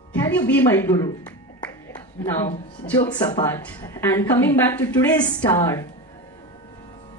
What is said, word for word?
Can you be my guru? Now, jokes apart, and coming back to today's star,